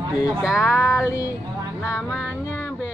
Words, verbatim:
Dikali namanya